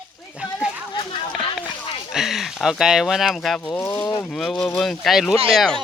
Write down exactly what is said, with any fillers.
เอาไก่มานำครับผมเมื่อเบิ่งไก่หลุดแล้ว